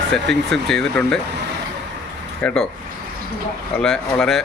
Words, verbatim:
സെറ്റിങ്സും ചെയ്തിട്ടുണ്ട് കേട്ടോ. വളരെ വളരെ